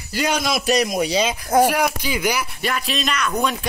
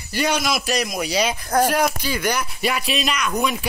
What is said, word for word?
Eu não tenho mulher, uh. se eu tiver, já tinha na rua.